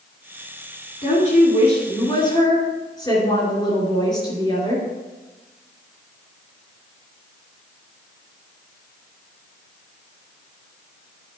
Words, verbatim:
"Don't you wish you was her?" said one of the little boys to the other.